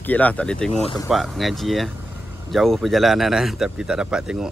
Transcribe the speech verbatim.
sikit lah, tak boleh tengok tempat pengaji eh. Jauh perjalanan eh, tapi tak dapat tengok